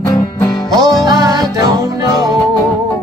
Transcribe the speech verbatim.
Oh, I don't know.